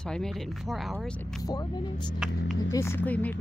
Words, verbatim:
So I made it in four hours and four minutes. I basically made